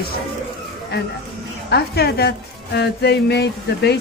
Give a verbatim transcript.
And after that, uh, they made the base